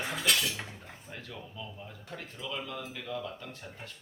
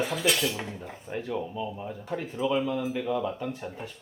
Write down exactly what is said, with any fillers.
삼백 회 물입니다. 사이즈가 어마어마하죠. 칼이 들어갈 만한 데가 마땅치 않다 싶어요.